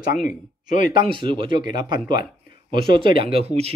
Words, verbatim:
长女，所以当时我就给他判断，我说这两个夫妻